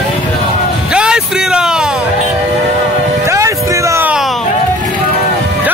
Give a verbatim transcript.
Jai Sriram.